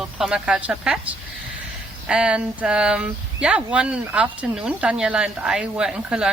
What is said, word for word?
permaculture patch. And um, yeah, one afternoon, Daniela and I were in Cologne